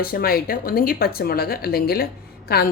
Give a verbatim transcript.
ആവശ്യമായിട്ട് ഒന്നെങ്കിൽ പച്ചമുളക് അല്ലെങ്കിൽ കാന്താരി